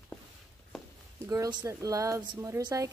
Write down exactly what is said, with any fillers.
Girls that loves motorcycles.